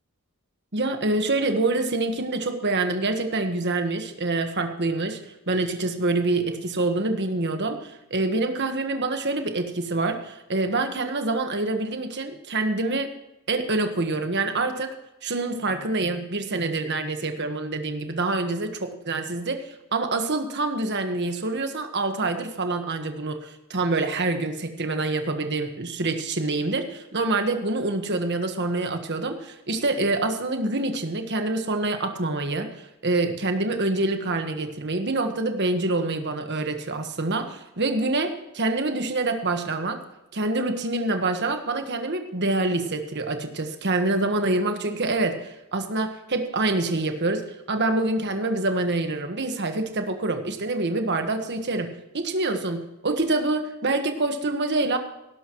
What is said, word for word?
Ya e, şöyle bu arada seninkini de çok beğendim. Gerçekten güzelmiş, e, farklıymış. Ben açıkçası böyle bir etkisi olduğunu bilmiyordum. E, benim kahvemin bana şöyle bir etkisi var. E, ben kendime zaman ayırabildiğim için kendimi en öne koyuyorum. Yani artık şunun farkındayım. Bir senedir neredeyse yapıyorum onu dediğim gibi. Daha öncesi de çok düzensizdi. Ama asıl tam düzenliği soruyorsan altı aydır falan anca bunu tam böyle her gün sektirmeden yapabildiğim süreç içindeyimdir. Normalde bunu unutuyordum ya da sonraya atıyordum. İşte e, aslında gün içinde kendimi sonraya atmamayı, e, kendimi öncelik haline getirmeyi, bir noktada bencil olmayı bana öğretiyor aslında. Ve güne kendimi düşünerek başlamak, kendi rutinimle başlamak bana kendimi değerli hissettiriyor açıkçası. Kendine zaman ayırmak çünkü evet aslında hep aynı şeyi yapıyoruz. Ama ben bugün kendime bir zaman ayırırım. Bir sayfa kitap okurum. İşte ne bileyim bir bardak su içerim. İçmiyorsun. O kitabı belki koşturmacayla